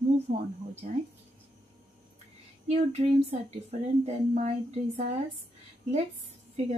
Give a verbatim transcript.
Move on हो जाए। Your dreams are different then my desires, let's figure